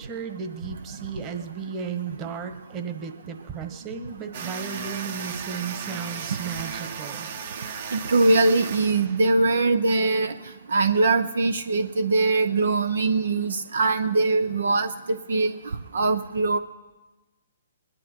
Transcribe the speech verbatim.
Picture the deep sea as being dark and a bit depressing, but bioluminescence sounds magical. It really is. They were the anglerfish with their glowing hues and their vast field of glow.